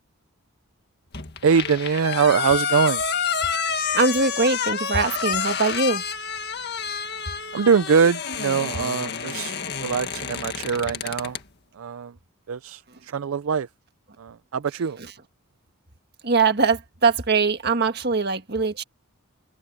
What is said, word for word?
Hey, Dania, how how's it going? I'm doing great. Thank you for asking. How about you? I'm doing good. You know, um, just relaxing in my chair right now. Um, just trying to live life. Uh, how about you? Yeah, that's that's great. I'm actually like really